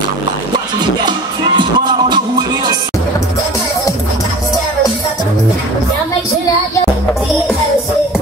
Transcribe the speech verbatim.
Watching me back, but I don't know who it is. Y'all make sure that